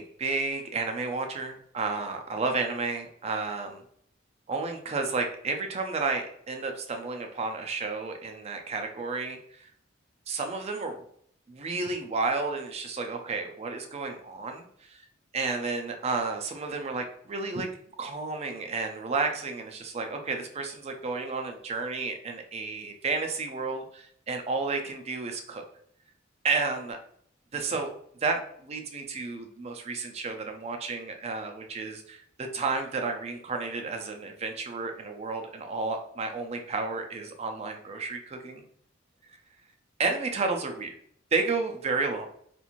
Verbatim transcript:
big anime watcher. Uh, I love anime. Um, only because like every time that I end up stumbling upon a show in that category, some of them are really wild, and it's just like, okay, what is going on? And then uh, some of them are like really like calming and relaxing, and it's just like, okay, this person's like going on a journey in a fantasy world, and all they can do is cook. And the, so that leads me to the most recent show that I'm watching, uh, which is the time that I reincarnated as an adventurer in a world, and all my only power is online grocery cooking. Anime titles are weird. They go very long.